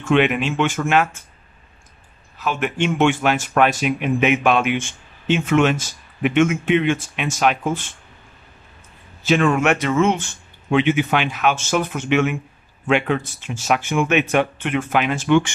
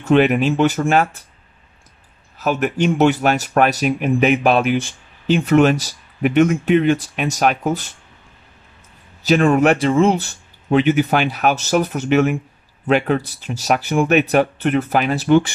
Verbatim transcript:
create an invoice or not, how the invoice lines pricing and date values influence the billing periods and cycles, general ledger rules, where you define how Salesforce billing records transactional data to your finance books,